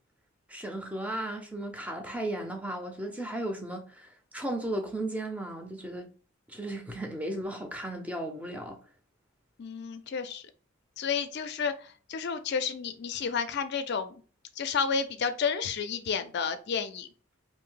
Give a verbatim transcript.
审核啊什么卡的太严的话，我觉得这还有什么创作的空间吗？我就觉得就是感觉没什么好看的，比较无聊。嗯，确实，所以就是就是确实你你喜欢看这种就稍微比较真实一点的电影。